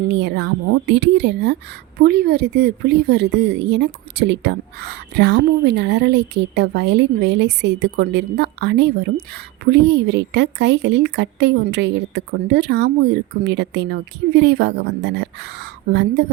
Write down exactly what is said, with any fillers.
பண்ணிய ராமு திடீரென புலி வருது புலி வருது என கூச்சலிட்டான். ராமுவின் அலறலை கேட்ட வயலின் வேலை செய்து கொண்டிருந்த அனைவரும் புலியை விரட்ட கைகளில் கட்டை ஒன்றை எடுத்துக்கொண்டு ராமு இருக்கும் இடத்தை நோக்கி விரைவாக வந்தனர். வந்தவர்